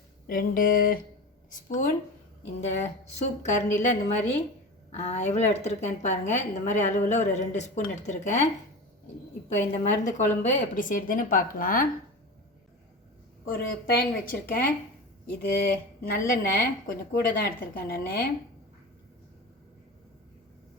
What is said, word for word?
ரெண்டு ஸ்பூன் இந்த சூப் கரண்டியில் இந்த மாதிரி எவ்வளோ எடுத்துருக்கேன்னு பாருங்கள். இந்த மாதிரி அளவில் ஒரு ரெண்டு ஸ்பூன் எடுத்துருக்கேன். இப்போ இந்த மருந்து குழம்பு எப்படி செய்யுதுன்னு பார்க்கலாம். ஒரு பேன் வச்சுருக்கேன். இது நல்லெண்ணெய் கொஞ்சம் கூட தான் எடுத்துருக்கேன் நான்.